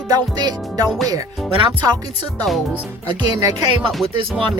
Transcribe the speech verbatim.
don't fit, don't wear. But I'm talking to those, again, that came up with this woman